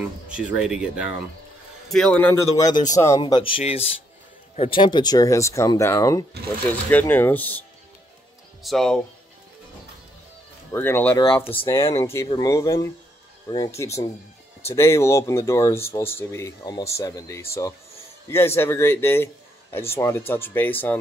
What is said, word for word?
She's ready to get down. Feeling under the weather some, but she's her temperature has come down, which is good news. So we're gonna let her off the stand and keep her moving. We're gonna keep some. Today we'll open the doors. It's supposed to be almost seventy. So you guys have a great day. I just wanted to touch base on